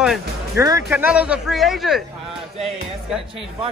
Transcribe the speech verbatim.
Your Canelo's a free agent. Uh, hey, that's gonna change.